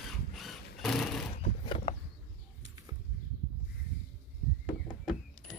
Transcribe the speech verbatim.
(no speech)